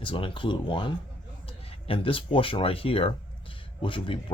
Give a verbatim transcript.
is going to include one. And this portion right here, which will be